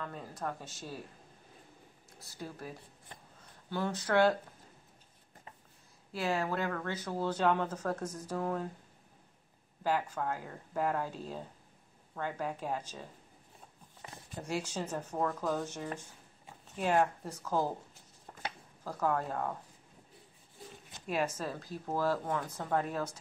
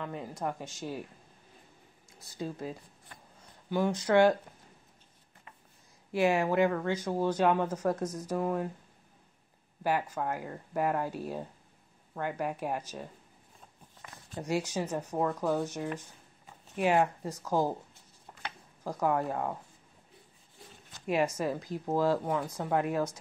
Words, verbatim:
Commenting, talking shit. Stupid. Moonstruck. Yeah, whatever rituals y'all motherfuckers is doing. Backfire. Bad idea. Right back at you. Evictions and foreclosures. Yeah, this cult. Fuck all y'all. Yeah, setting people up, wanting somebody else to